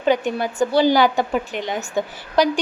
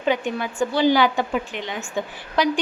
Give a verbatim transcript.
प्रतिमाचं बोलणं आता पटलेलं असतं. पण ती